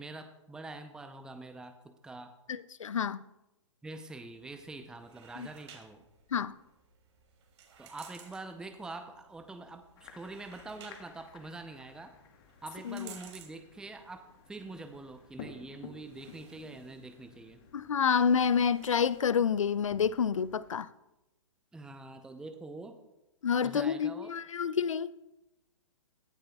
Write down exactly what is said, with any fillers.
मेरा बड़ा एम्पायर होगा मेरा खुद का, अच्छा हाँ। वैसे ही वैसे ही था, मतलब राजा नहीं था वो। हाँ तो आप एक बार देखो, आप ऑटो में आप स्टोरी में बताऊंगा ना तो आपको मज़ा नहीं आएगा। आप एक बार वो मूवी देख के आप फिर मुझे बोलो कि नहीं ये मूवी देखनी चाहिए या नहीं देखनी चाहिए। हाँ मैं मैं ट्राई करूंगी, मैं देखूंगी पक्का। हाँ तो देखो वो, और मज़ा तुम आएगा वो। देखने वाले हो कि नहीं?